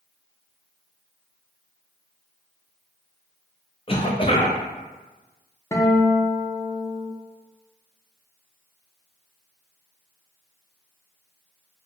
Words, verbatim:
(no speech)